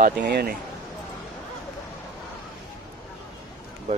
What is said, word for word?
Ating ngayon eh.